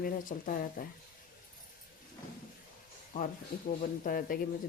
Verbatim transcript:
मेरा चलता रहता है और एक वो बनता रहता है कि मुझे